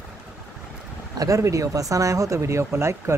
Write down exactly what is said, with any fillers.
अगर वीडियो पसंद आया हो तो वीडियो को लाइक कर